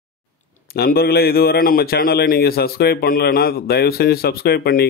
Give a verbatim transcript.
நண்பர்களே, இதுவரை நம்ம சேனலை நீங்கள் சப்ஸ்கிரைப் பண்ணலைன்னா தயவு செஞ்சு சப்ஸ்கிரைப் பண்ணி